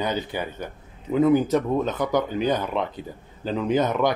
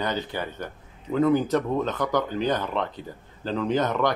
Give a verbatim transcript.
هذه الكارثة، وأنهم ينتبهوا لخطر المياه الراكدة، لأن المياه الراكدة